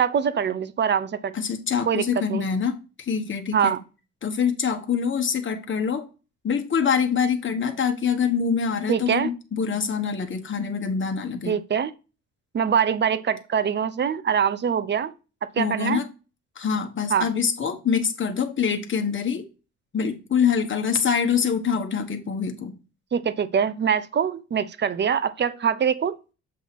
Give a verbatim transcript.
चाकू से कर लूंगी इसको आराम से कट। अच्छा कोई चाकू से दिक्कत करना नहीं। है ना, ठीक है ठीक है। हाँ तो फिर चाकू लो, उससे कट कर लो। बिल्कुल बारीक बारीक करना, ताकि अगर मुंह में आ रहा है तो ठीक है वो बुरा सा ना लगे, खाने में गंदा ना लगे। ठीक है, मैं बारीक बारीक कट कर रही हूँ उसे, आराम से हो गया। अब क्या हो गया करना ना। है? हाँ बस अब हाँ इसको मिक्स कर दो प्लेट के अंदर ही, बिल्कुल हल्का हल्का साइडों से उठा उठा के पोहे को। ठीक है ठीक है, मैं इसको मिक्स कर दिया। अब क्या खा के देखूं?